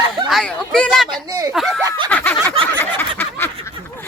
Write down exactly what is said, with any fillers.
Ay, pila ka.